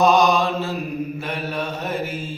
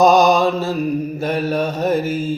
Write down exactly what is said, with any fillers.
Ananda Lahari